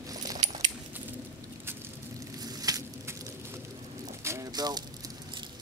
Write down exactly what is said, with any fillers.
And about